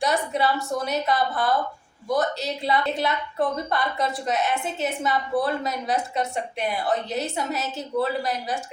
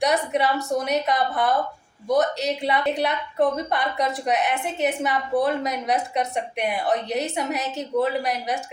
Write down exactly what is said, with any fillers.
दस ग्राम सोने का भाव वो एक लाख एक लाख को भी पार कर चुका है। ऐसे केस में आप गोल्ड में इन्वेस्ट कर सकते हैं और यही समय है कि गोल्ड में इन्वेस्ट